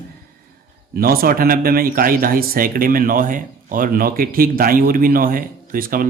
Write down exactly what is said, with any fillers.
नौ सौ अट्ठानबे में इकाई दहाई सैकड़े में नौ है और नौ के ठीक दाईं ओर भी नौ है, तो इसका मतलब